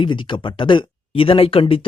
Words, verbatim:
விதிக்கப்பட்டது. இதனை கண்டித்து